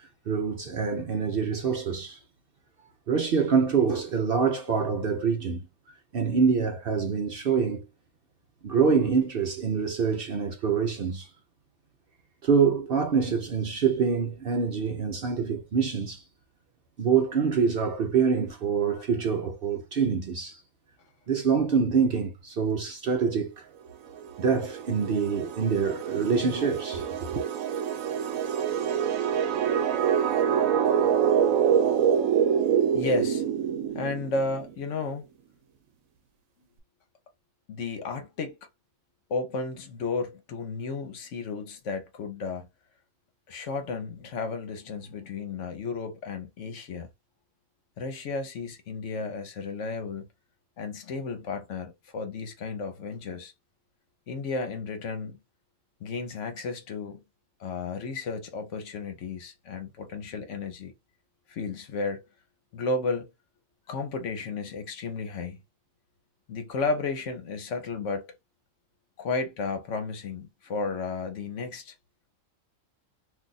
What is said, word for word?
routes, and energy resources. Russia controls a large part of that region, and India has been showing growing interest in research and explorations. Through partnerships in shipping, energy, and scientific missions, both countries are preparing for future opportunities. This long term thinking shows strategic depth in, the, in their relationships. Yes, and uh, you know, the Arctic opens door to new sea routes that could uh, shorten travel distance between uh, Europe and Asia. Russia sees India as a reliable and stable partner for these kind of ventures. India, in return, gains access to uh, research opportunities and potential energy fields where global competition is extremely high. The collaboration is subtle but quite uh, promising for uh, the next